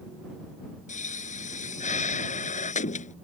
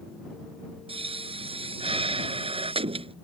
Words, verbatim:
(no speech)